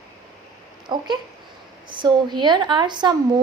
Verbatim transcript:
Okay, so here are some more